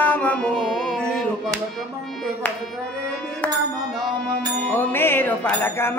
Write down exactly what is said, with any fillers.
నామము మీరు పలకమంటే పలకరే రామ నామము ఓ మీరు పలక